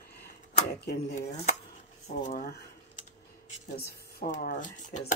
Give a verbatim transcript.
back in there for as far as